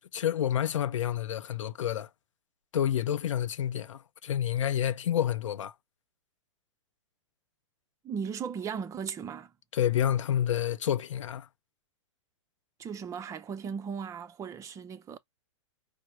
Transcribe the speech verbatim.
其实我蛮喜欢 Beyond 的很多歌的，都也都非常的经典啊。我觉得你应该也听过很多吧？你是说 Beyond 的歌曲吗？对 Beyond 他们的作品啊，就什么《海阔天空》啊，或者是那个。